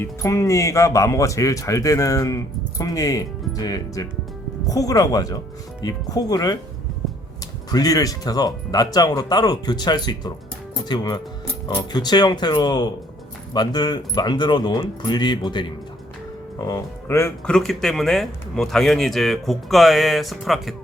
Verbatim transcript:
이 톱니가 마모가 제일 잘 되는 톱니 이제 이제 코그라고 하죠. 이 코그를 분리를 시켜서 낱장으로 따로 교체할 수 있도록, 어떻게 보면 어, 교체 형태로 만들 만들어 놓은 분리 모델입니다. 어, 그래, 그렇기 때문에 뭐 당연히 이제 고가의 스프라켓